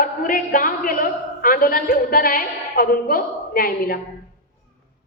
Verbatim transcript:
और पूरे गांव के लोग आंदोलन पे उतर आए और उनको न्याय मिला।